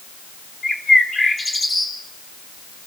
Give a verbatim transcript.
(no speech)